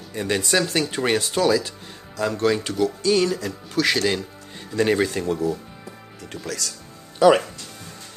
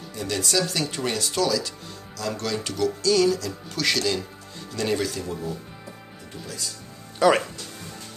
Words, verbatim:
And then same thing to reinstall it. I'm going to go in and push it in, and then everything will go into place. All right.